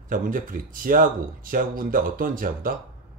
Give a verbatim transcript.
자, 문제풀이. 지하구. 지하구인데 어떤 지하구다?